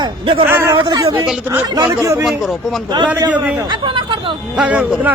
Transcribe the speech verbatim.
দেখো কি হবে? কি হবে? অপমান করো, অপমান করো, অপমান করো।